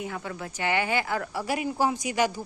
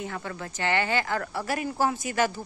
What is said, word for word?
यहाँ पर बचाया है। और अगर इनको हम सीधा धूप